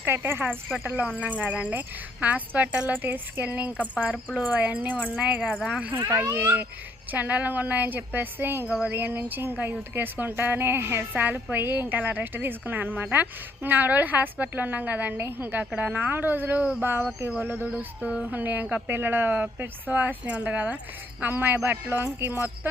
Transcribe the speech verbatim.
అయితే హాస్పిటల్లో ఉన్నాం కదండి, హాస్పిటల్లో తీసుకెళ్ళి ఇంకా పరుపులు అవన్నీ ఉన్నాయి కదా, ఇంకా అవి చండాలంగా ఉన్నాయని చెప్పేసి ఇంకా ఉదయం నుంచి ఇంకా ఉతికేసుకుంటానే సాలిపోయి ఇంకా అలా రెస్ట్ తీసుకున్నాను అనమాట. నాలుగు రోజులు హాస్పిటల్లో ఉన్నాం కదండి, ఇంకా అక్కడ నాలుగు రోజులు బావకి ఒళ్ళు దుడుస్తూ ఇంకా పిల్లల సువాసన ఉంది కదా, అమ్మాయి బట్టలు ఇంక మొత్తం